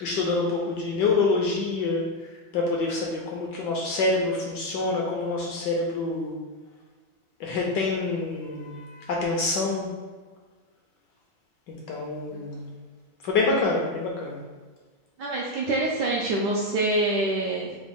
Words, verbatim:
estudando um pouco de neurologia, para poder saber como que o nosso cérebro funciona, como o nosso cérebro retém atenção. Então, foi bem bacana, bem bacana. Não, mas que interessante, você